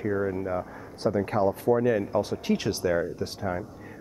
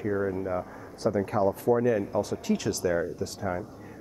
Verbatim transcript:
here in uh, Southern California and also teaches there at this time.